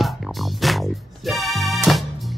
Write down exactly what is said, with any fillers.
five, six, seven.